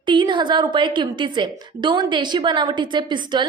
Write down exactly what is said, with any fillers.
तीन हजार रुपये किमतीचे दोन देशी बनावटीचे पिस्टल